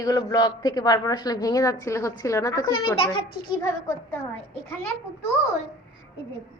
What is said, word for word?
এগুলো ব্লক থেকে বারবার আসলে ভেঙে যাচ্ছিল, হচ্ছিল না, তো কি করব? আমি দেখাচ্ছি কিভাবে করতে হয়। এখানে পুতুল, এই যে